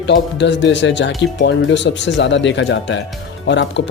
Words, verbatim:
Top दस देश है जहाँ की पॉर्न वीडियो सबसे ज़्यादा देखा जाता है। और आपको